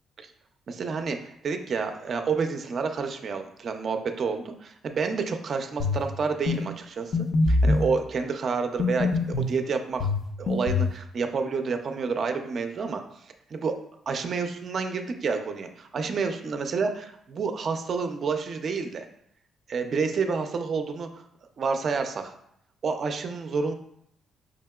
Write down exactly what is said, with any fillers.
Mesela hani dedik ya e, obez insanlara karışmayalım falan muhabbeti oldu. E, Ben de çok karışılması taraftarı değilim açıkçası. Yani o kendi kararıdır veya o diyeti yapmak olayını yapabiliyordur yapamıyordur ayrı bir mevzu ama hani bu aşı mevzusundan girdik ya konuya. Aşı mevzusunda mesela bu hastalığın bulaşıcı değil de e, bireysel bir hastalık olduğunu varsayarsak o aşının zorun